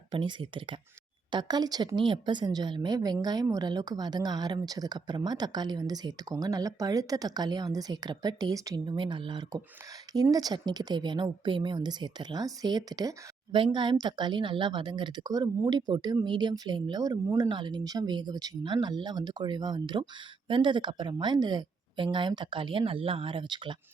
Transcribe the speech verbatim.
Cut பண்ணி சேர்த்துருக்கேன். தக்காளி சட்னி எப்போ செஞ்சாலுமே வெங்காயம் ஓரளவுக்கு வதங்க ஆரம்பித்ததுக்கப்புறமா தக்காளி வந்து சேர்த்துக்கோங்க. நல்லா பழுத்த தக்காளியாக வந்து சேர்க்குறப்ப டேஸ்ட் இன்னுமே நல்லாயிருக்கும். இந்த சட்னிக்கு தேவையான உப்பையுமே வந்து சேர்த்துடலாம். சேர்த்துட்டு வெங்காயம் தக்காளி நல்லா வதங்கிறதுக்கு ஒரு மூடி போட்டு மீடியம் ஃப்ளேமில் ஒரு மூணு நாலு நிமிஷம் வேக வச்சிங்கன்னா நல்லா வந்து குழைவாக வந்துடும். வெந்ததுக்கப்புறமா இந்த வெங்காயம் தக்காளியை நல்லா ஆற வச்சுக்கலாம்.